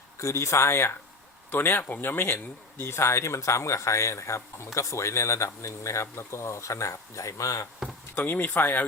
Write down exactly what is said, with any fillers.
คือดีไซน์อ่ะตัวเนี้ยผมยังไม่เห็นดีไซน์ที่มันซ้ำกับใครนะครับมันก็สวยในระดับหนึ่งนะครับแล้วก็ขนาดใหญ่มากตรงนี้มีไฟ แอล